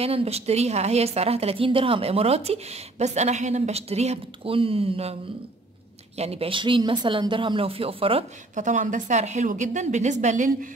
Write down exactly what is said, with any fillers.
احيانا بشتريها هي سعرها ثلاثين درهم اماراتي، بس انا احيانا بشتريها بتكون يعني بعشرين مثلا درهم لو في اوفرات، فطبعا ده سعر حلو جدا بالنسبه لل